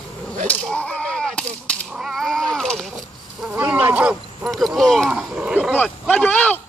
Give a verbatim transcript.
Nitro. Good boy. Good boy. Nitro out!